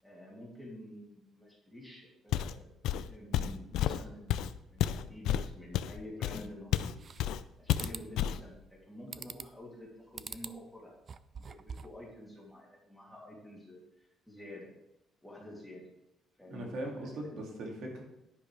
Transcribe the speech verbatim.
آه، ممكن ما اشتريش من مثلا من اديداس، من اي براند موجود، اشتري موديل سنه. لكن ممكن اروح اوتلت اخد منه اوفر بيبقوا ايتمز ومعاها ايتمز زياده، واحده زياده. انا فاهم فاهم قصدك، بس الفكره